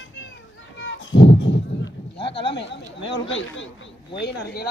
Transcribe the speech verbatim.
Ya, calame, me olvidé. Voy a ir a